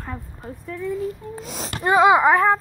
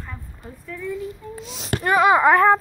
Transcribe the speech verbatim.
have posted anything? No, I have